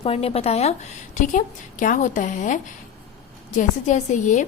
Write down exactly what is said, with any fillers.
ने बताया। ठीक है, क्या होता है, जैसे जैसे ये